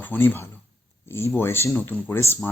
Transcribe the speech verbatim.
ফোনই ভালো। এই বয়সে নতুন করে স্মার্ট